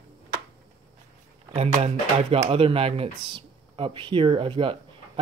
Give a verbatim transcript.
And then I've got other magnets up here. I've got